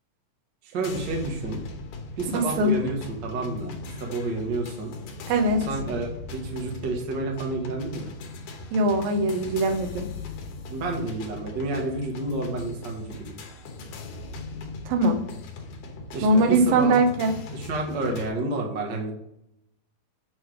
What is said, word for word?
Şöyle bir şey düşün. Bir sabah Nasıl? uyanıyorsun, tamam mı? Sabah uyanıyorsun. Evet. Sen e, hiç vücut geliştirmeyle falan ilgilendin mi? Yo, hayır ilgilenmedim. Ben de ilgilenmedim. Yani vücudum normal insan vücudu. Tamam. İşte normal insan sabah, derken? Şu an öyle yani normal. Hani